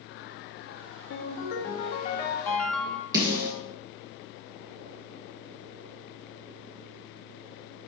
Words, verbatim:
(no speech)